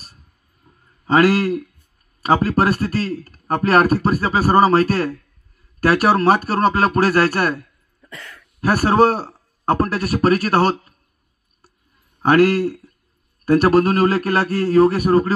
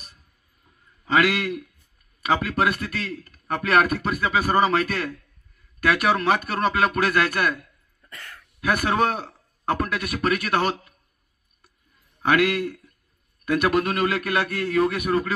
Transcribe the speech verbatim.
आणि आपली परिस्थिती, आपली आर्थिक परिस्थिती आपल्या सर्वांना माहिती आहे, त्याच्यावर मात करून आपल्याला पुढे जायचं आहे. ह्या सर्व आपण त्याच्याशी परिचित आहोत. आणि त्यांच्या बंधूंनी उल्लेख केला की योगेश रोकडी